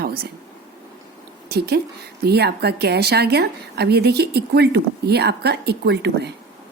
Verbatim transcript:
Thousand. ठीक है, तो ये आपका कैश आ गया। अब ये देखिए इक्वल टू, ये आपका इक्वल टू है,